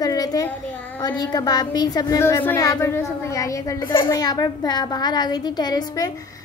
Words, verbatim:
कर रहे थे और ये कबाब भी सब ने यहाँ पर जो सब तैयारियाँ कर लेते और मैं यहाँ पर बाहर आ गई थी टेरेस पे